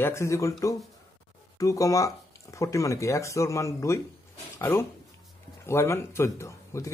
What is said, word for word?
x is equal to two comma forty মানে কি x ৰ মান two আৰু y ৰ মান চৈধ্য।